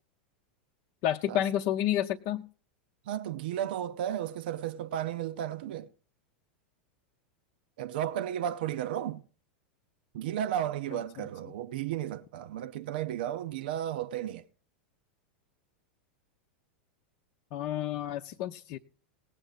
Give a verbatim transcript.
Plastic पानी को plastic. सोख ही नहीं कर सकता। हाँ तो गीला तो होता है, उसके सरफेस पे पानी मिलता है ना तुझे। एब्जॉर्ब करने की बात थोड़ी कर रहा हूँ, गीला ना होने की अच्छा बात अच्छा कर रहा हूँ। अच्छा। वो भीग ही नहीं सकता, मतलब कितना ही भिगा वो गीला होता ही नहीं है। हाँ, ऐसी कौन सी चीज।